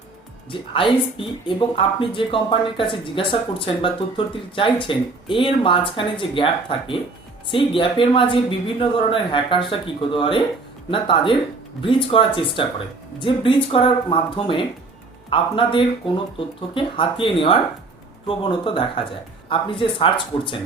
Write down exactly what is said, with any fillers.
যে আইএসপি এবং আপনি যে কোম্পানির কাছে জিজ্ঞাসা করছেন বা তথ্যটি চাইছেন এর মাঝখানে যে গ্যাপ থাকে সেই গ্যাপের মাঝে বিভিন্ন ধরনের হ্যাকারসরা কি করতে পারে না তাদের ব্রিজ করার চেষ্টা করে, যে ব্রিজ করার মাধ্যমে আপনাদের কোনো তথ্যকে হাতিয়ে নেওয়ার প্রবণতা দেখা যায়। আপনি যে সার্চ করছেন